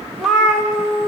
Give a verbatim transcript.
(no speech)